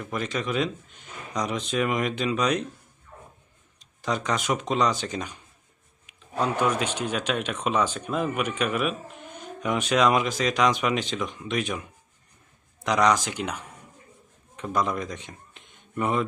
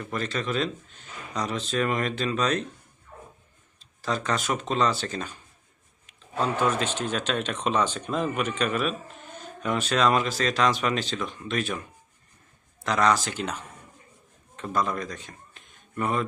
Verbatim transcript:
পরীক্ষা করেন। আর হচ্ছে মহিউদ্দিন ভাই তার কাশব খোলা আছে কিনা, অন্তর্দৃষ্টি যেটা এটা খোলা আছে কিনা পরীক্ষা করেন। এবং সে আমার কাছ থেকে ট্রান্সফার নিয়েছিল দুইজন, তারা আছে কিনা খুব ভালোভাবে দেখেন।